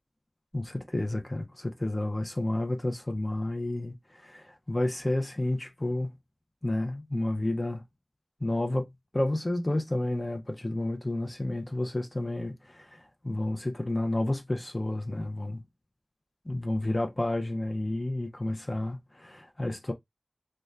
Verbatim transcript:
Com certeza, cara, com certeza. Ela vai somar, vai transformar e vai ser assim, tipo, né, uma vida nova para vocês dois também, né? A partir do momento do nascimento, vocês também vão se tornar novas pessoas, né? Vão, vão virar a página aí e começar a história.